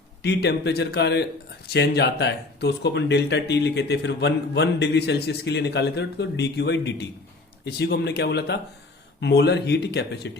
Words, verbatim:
T temperature का change आता है तो उसको अपन डेल्टा टी लिखे थे, फिर वन वन डिग्री सेल्सियस के लिए निकाले थे तो D Q by D T. इसी को हमने क्या बोला था, मोलर हीट कैपेसिटी।